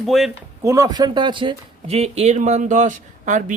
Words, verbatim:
বইয়ের কোন অপশানটা আছে যে এর মান দশ আর বি